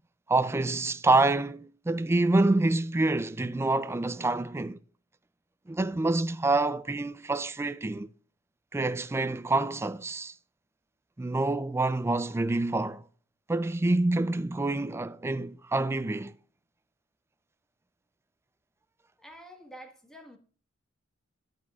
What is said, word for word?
of his time that even his peers did not understand him. That must have been frustrating to explain concepts no one was ready for. But he kept going uh, in anyway. And that's the